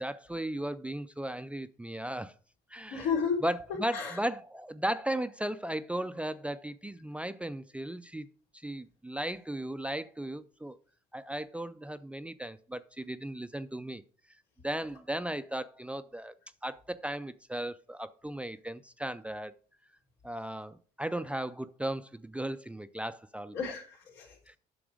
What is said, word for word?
That's why you are being so angry with me, yeah. but but but that time itself I told her that it is my pencil. She she lied to you, lied to you. So i, I told her many times, but she didn't listen to me. Then then I thought, you know that at the time itself, up to my tenth standard, uh, I don't have good terms with girls in my classes all the time.